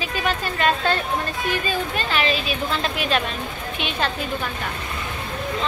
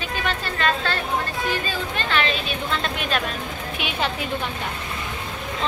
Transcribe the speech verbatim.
দেখতে পাচ্ছেন রাস্তা মানে সিঁড়িতে উঠবেন আর এই যে দোকানটা পেয়ে যাবেন, সিঁড়ির সাথেই দোকানটা।